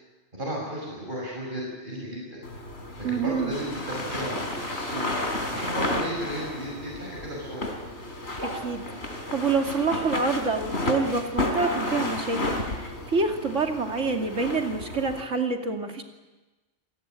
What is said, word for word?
فطبعًا فرصة رجوع الشغل ديّة بتقل جدًا، لكن برضه اهم. لازم تتابع كده مع المتخصصين عشان أي تغيير جديد يتلحق كده بسرعة. أكيد. طب ولو صلحوا العرض أو الطلبة في منطقة كان فيها مشاكل، في اختبار معين يبين المشكلة اتحلت ومفيش